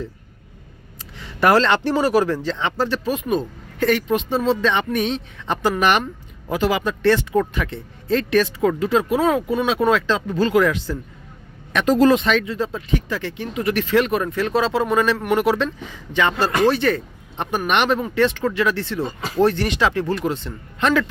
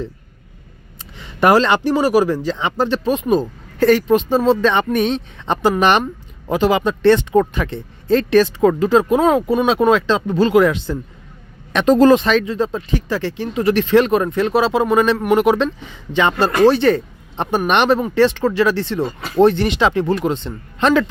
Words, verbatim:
তাহলে আপনি মনে করবেন যে আপনার যে প্রশ্ন, এই প্রশ্নের মধ্যে আপনি আপনার নাম অথবা আপনার টেস্ট কোড থাকে, এই টেস্ট কোড দুটোর কোনো কোনো না কোনো একটা আপনি ভুল করে আসছেন। এতগুলো সাইট যদি আপনার ঠিক থাকে কিন্তু যদি ফেল করেন, ফেল করার পর মনে মনে করবেন যে আপনার ওই যে আপনার নাম এবং টেস্ট কোড যেটা দিছিল ওই জিনিসটা আপনি ভুল করেছেন হান্ড্রেড